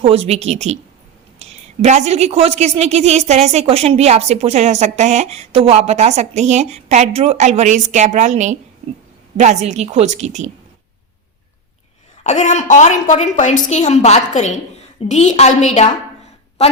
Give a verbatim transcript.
खोज भी की थी। ब्राजील की खोज किसने की थी, इस तरह से क्वेश्चन भी आपसे पूछा जा सकता है, तो वो आप बता सकते हैं पेड्रो अल्वारेज कैब्राल ने ब्राजील की खोज की थी। अगर हम और इंपॉर्टेंट पॉइंट्स की हम बात करें, डी अल्मेडा